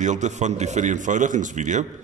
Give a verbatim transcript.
Gedeelte van die vereenvoudigingsvideo